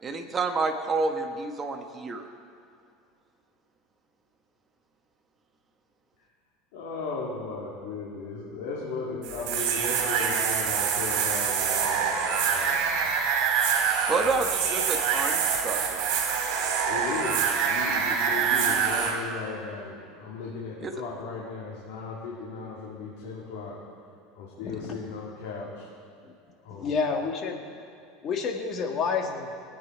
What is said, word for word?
Anytime I call him, he's on here. Oh my goodness. That's what the, I mean, that's what the Clubhouse is just a time sucker. I'm looking at the it's clock right now. It's nine fifty-nine, it's going to be ten o'clock. I'm still sitting on the couch. Um, yeah, we should we should use it wisely.